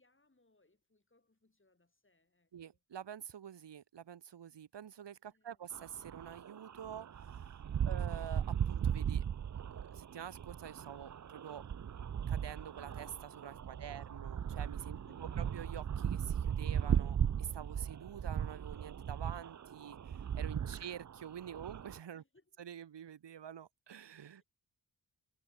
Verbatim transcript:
siamo, in cui il corpo funziona da sé, Sì, ecco. la penso così, la penso così. Penso che il caffè Eh. possa essere un aiuto, uhm, appunto vedi, uhm, settimana scorsa io stavo proprio cadendo con la testa sopra il quaderno, cioè mi sentivo proprio gli occhi che si chiudevano e stavo seduta, non avevo niente davanti, ero in cerchio, quindi comunque c'erano persone che mi vedevano.